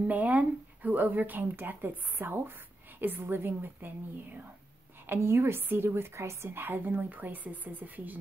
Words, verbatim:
Man who overcame death itself is living within you. And you are seated with Christ in heavenly places, says Ephesians